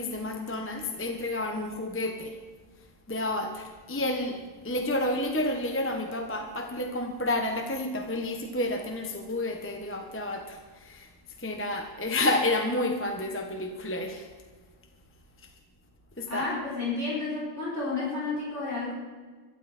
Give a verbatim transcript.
de McDonald's le entregaban un juguete de Avatar y él le lloró y le lloró y le lloró a mi papá para que le comprara la cajita feliz y pudiera tener su juguete de Avatar. Es que era, era, era muy fan de esa película él. ¿Está? Ah, pues entiendo ese punto, uno es fanático de algo.